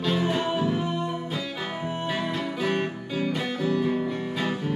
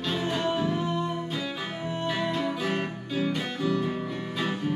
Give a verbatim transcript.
(no speech)